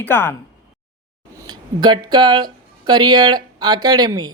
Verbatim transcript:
कान. गटकाळ career academy